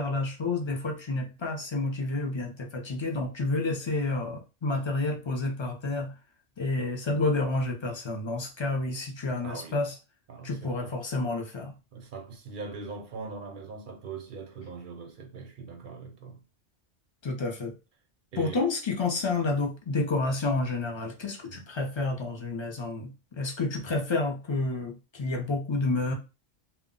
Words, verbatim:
faire la chose, des fois tu n'es pas assez motivé ou bien tu es fatigué, donc tu veux laisser euh, le matériel posé par terre et ça doit déranger personne. Dans ce cas, oui, si tu as un Ah oui, espace, ah, tu c'est pourrais vrai. forcément le faire. Ça- S'il y a des enfants dans la maison, ça peut aussi être dangereux, c'est vrai, je suis d'accord avec toi. Tout à fait. Pourtant, Et ce qui concerne la do- décoration en général, qu'est-ce que tu préfères dans une maison? Est-ce que tu préfères que qu'il y ait beaucoup de meubles?